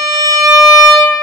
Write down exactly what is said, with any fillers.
(no speech)